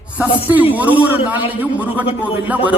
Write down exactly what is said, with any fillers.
சஷ்டி ஒரு ஒரு நாளையும் முருகன் கோவில்ல வரும்.